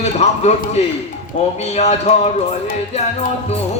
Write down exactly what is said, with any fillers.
ঘাম ধরছে অমিয়া ঝড়ে যেন তো